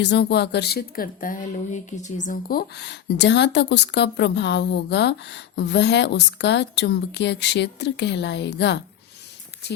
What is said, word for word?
चीज़ों को आकर्षित करता है, लोहे की चीज़ों को। जहाँ तक उसका प्रभाव होगा वह उसका चुंबकीय क्षेत्र कहलाएगा।